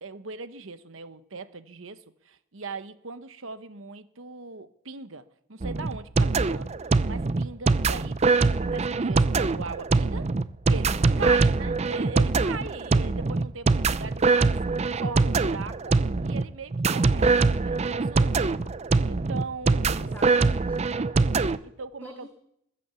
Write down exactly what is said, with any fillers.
é, o banheiro é de gesso, né? O teto é de gesso. E aí, quando chove muito, pinga. Não sei da onde que pinga, mas pinga. E aí, a água pinga, ele cai, né? Ele cai, e depois de um tempo, ele corre no buraco e ele meio que... Então, então como é que eu...